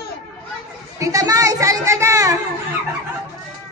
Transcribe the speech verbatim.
Tita Mai, sali ka na!